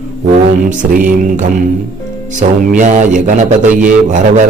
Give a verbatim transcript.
ஓம் ஸ்ரீம் கம் சௌமியாய கணபதயே வரவர